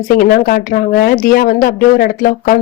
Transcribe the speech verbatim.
தான் காட்டுறாங்க. தியா வந்து அப்படியே ஒரு இடத்துல உட்காந்து